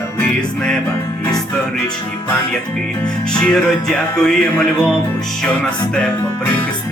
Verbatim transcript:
З неба історичні пам'ятки. Щиро дякуємо Львову, що нас тепло прихистив.